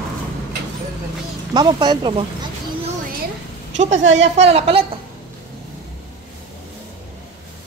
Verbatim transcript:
Vamos para adentro, amor. Aquí no era. Chúpese de allá afuera la paleta.